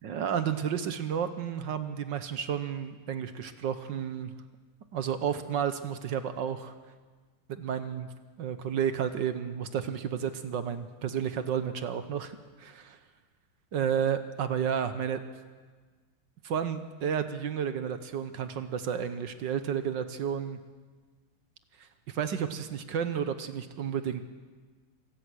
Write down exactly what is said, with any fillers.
Ja, an den touristischen Orten haben die meisten schon Englisch gesprochen. Also oftmals musste ich aber auch mit meinem äh, Kollegen halt eben, musste er für mich übersetzen, war mein persönlicher Dolmetscher auch noch. Äh, aber ja, meine, vor allem eher die jüngere Generation kann schon besser Englisch. Die ältere Generation, ich weiß nicht, ob sie es nicht können oder ob sie nicht unbedingt